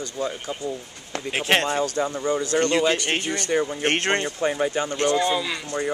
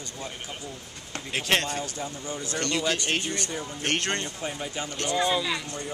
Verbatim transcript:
Is what, a couple, maybe a couple miles down the road. Is there a little extra juice there when you're, when you're playing right down the road um, from, from where you are?